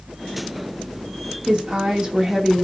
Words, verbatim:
His eyes were heavy